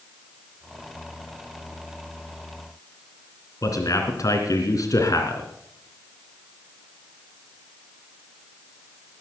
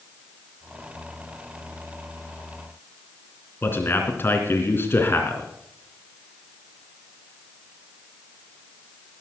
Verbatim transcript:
What's an appetite you used to have?